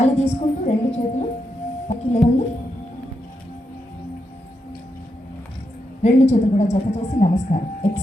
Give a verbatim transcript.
అది తీసుకుంటూ రెండు చేతులు పైకి లేవండి. రెండు చేతులు కూడా జత చేసి నమస్కారం.